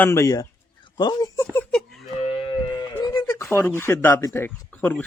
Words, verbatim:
ভাইয়া খরগোশের দাঁত এটা খরগোশ